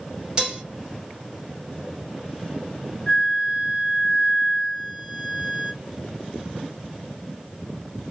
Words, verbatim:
(no speech)